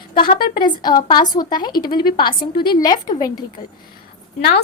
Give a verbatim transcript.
कहाँ पर पास होता है, it will be passing to the left ventricle. Now